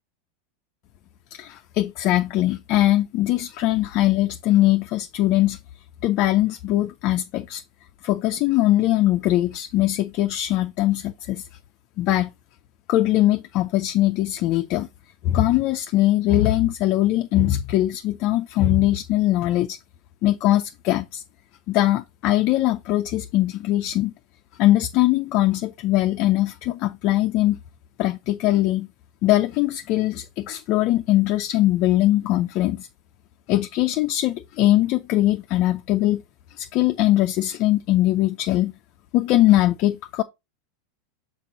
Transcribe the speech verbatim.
Exactly, and this trend highlights the need for students to balance both aspects. Focusing only on grades may secure short term success, but could limit opportunities later. Conversely, relying solely on skills without foundational knowledge may cause gaps. The ideal approach is integration, understanding concepts well enough to apply them practically, developing skills, exploring interest, and building confidence. Education should aim to create adaptable, skilled, and resilient individuals who can navigate